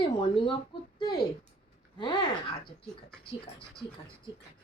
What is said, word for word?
Morning walk করতে? হ্যাঁ আচ্ছা ঠিক আছে ঠিক আছে ঠিক আছে ঠিক আছে।